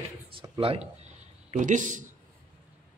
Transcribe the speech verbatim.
supply to this